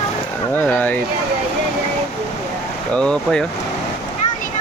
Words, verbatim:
Alright. Kawa pa yun.